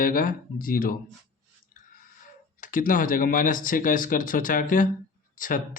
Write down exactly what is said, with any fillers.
जाएगा जीरो, कितना हो जाएगा माइनस छः का स्क्वायर छः छः के छत्तीस।